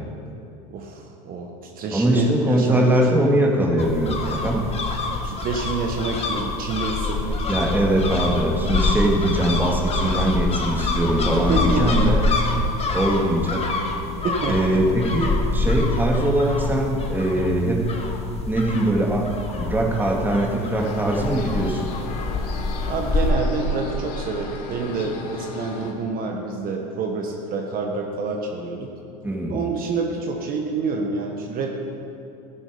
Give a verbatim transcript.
Of, o titreşim. Ama işte konserlerde onu yakalayamıyoruz. Titreşim yaşamak için içinde hissetmek. Ya evet abi, şimdi şey diyeceğim, basmışımdan geçsin istiyorum falan diyeceğim de olmayacak. ee, peki şey, tarz olarak sen e, hep ne bileyim böyle rock, alternatif rock tarzı mı gidiyorsun? Abi genelde rock'ı çok severim. Benim de eskiden grubum vardı, biz de progressive rock, hard rock falan çalıyorduk. Hmm. Onun dışında birçok şeyi dinliyorum yani. Şu rap